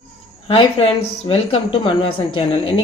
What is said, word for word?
Hi friends, welcome to Manvasan channel.